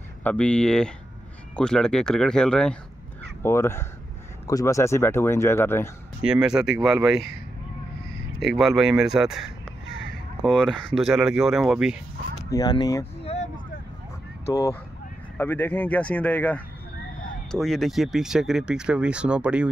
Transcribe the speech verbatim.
अभी ये कुछ लड़के क्रिकेट खेल रहे हैं और कुछ बस ऐसे ही बैठे हुए एंजॉय कर रहे हैं। ये मेरे साथ इकबाल भाई इकबाल भाई मेरे साथ, और दो चार लड़के और हैं, वो अभी यहाँ नहीं है। तो अभी देखेंगे क्या सीन रहेगा। तो ये देखिए पीक चेक करिए, पीक्स पे भी स्नो पड़ी हुई